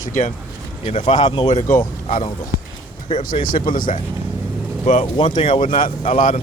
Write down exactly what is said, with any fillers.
Again, you know, if I have nowhere to go, I don't go. You know what I'm saying? Simple as that. But one thing I would not allow them